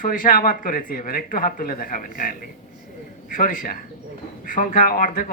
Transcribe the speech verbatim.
সরিষা আবাদ করেছি এবার, একটু হাত তুলে দেখাবেন কাইন্ডলি। সরিষা সংখ্যা অর্ধেক